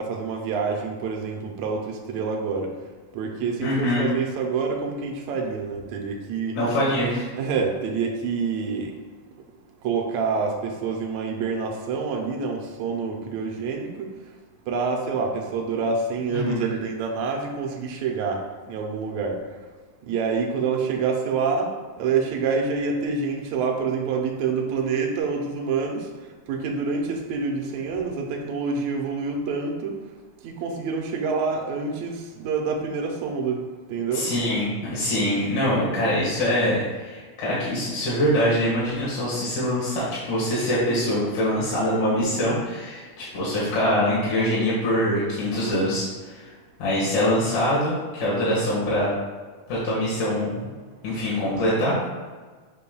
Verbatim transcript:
fazer uma viagem, por exemplo, para outra estrela agora. Porque se a gente uhum. fazer isso agora, como que a gente faria, né? Teria que... Não faria. É, teria que colocar as pessoas em uma hibernação ali, né? Um sono criogênico, para, sei lá, a pessoa durar cem anos ali dentro da nave e conseguir chegar em algum lugar. E aí, quando ela chegasse lá, ela ia chegar e já ia ter gente lá, por exemplo, habitando o planeta, outros humanos, porque durante esse período de cem anos a tecnologia evoluiu tanto que conseguiram chegar lá antes da, da primeira sonda, entendeu? Sim, sim. Não, cara, isso é... Cara, que isso, isso é verdade, né? Imagina só se você lançar, tipo, você ser a pessoa que foi lançada numa missão, tipo, você vai ficar em criogenia por quinhentos anos. Aí você é lançado, que é a duração pra, pra tua missão, enfim, completar.